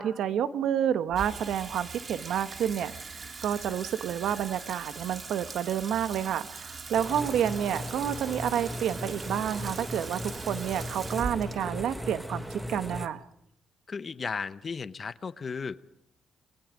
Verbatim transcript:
ที่จะยกมือหรือว่าแสดงความคิดเห็นมากขึ้นเนี่ยก็จะรู้สึกเลยว่าบรรยากาศเนี่ยมันเปิดกว่าเดิมมากเลยค่ะแล้วห้องเรียนเนี่ยก็จะมีอะไรเปลี่ยนไปอีกบ้างคะถ้าเกิดว่าทุกคนเนี่ยเขากล้าในการแลกเปลี่ยนความคิดกันนะคะคืออีกอย่างที่เห็นชัดก็คือ